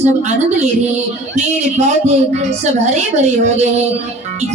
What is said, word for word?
सब आनंद ले रहे हैं, पेड़ पौधे सब हरे भरे हो गए हैं।